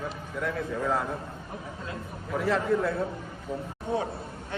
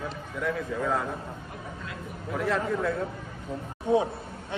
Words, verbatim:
ครับจะได้ไม่เสียเวลาครับขออนุญาตขึ้นเลยครับผมโทษให้